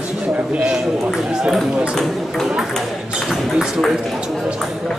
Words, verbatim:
En historie efter de to